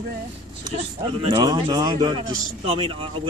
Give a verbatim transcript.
Rare. So just have a mental no, image no, no, just... No, I mean, I, I